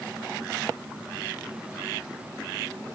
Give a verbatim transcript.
(no speech)